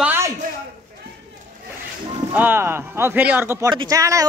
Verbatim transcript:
अँ अब फेरि अर्को पढ्दै चाँडा